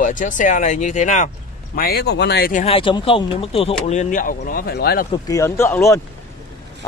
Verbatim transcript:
Ở chiếc xe này như thế nào? Máy của con này thì hai chấm không, nên mức tiêu thụ nhiên liệu của nó phải nói là cực kỳ ấn tượng luôn.